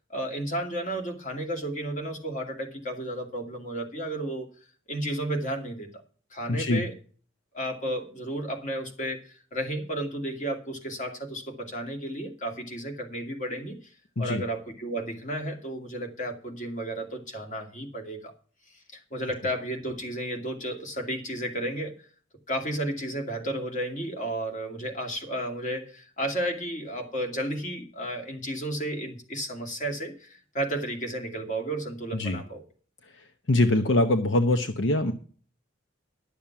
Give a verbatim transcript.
अ, इंसान जो है ना, जो खाने का शौकीन होता है ना, उसको हार्ट अटैक की काफ़ी ज़्यादा प्रॉब्लम हो जाती है, अगर वो इन चीज़ों पे ध्यान नहीं देता। खाने पे जी। आप ज़रूर अपने उस पे रहें, परंतु देखिए आपको उसके साथ-साथ उसको पचाने के लिए काफ़ी चीज़ें करनी भी पड़ेंगी और अगर जी। आपको युवा दिखना है, तो मुझे लगता है आपको जिम वगैरह तो जाना ही पड़ेगा। मुझे लगता जी। है आप ये दो चीज़ें, ये दो च सटीक चीज़ें करेंगे, तो काफ़ी सारी चीज़ें बेहतर हो जाएँगी और मुझे आश अ, मुझे आशा है कि आप जल्द ही अ, इन चीज़ों से, इन इस समस्या से बेहतर तरीके से निकल पाओगे और संतुलन बना जी। पाओगे। जी, बिल्कुल, आपका बहुत-बहुत शुक्रिया।